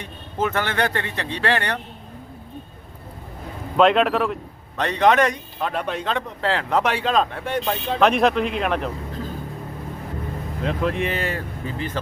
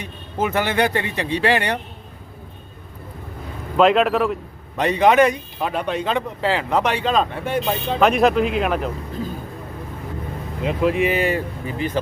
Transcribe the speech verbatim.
Police ਵਾਲੇ ਦੇ ਤੇਰੀ ਚੰਗੀ ਭੈਣ ਆ। ਬਾਈਕਾਟ ਕਰੋਗੇ ਜੀ? ਬਾਈਕਾਟ ਹੈ ਜੀ ਸਾਡਾ, ਬਾਈਕਾਟ ਭੈਣ ਦਾ ਬਾਈਕਾਟ ਆਣਾ ਬਾਈਕਾਟ। ਹਾਂਜੀ ਸਰ ਤੁਸੀਂ ਕੀ ਕਹਿਣਾ ਚਾਹੋਗੇ? ਵੇਖੋ ਜੀ ਇਹ ਬੀਬੀ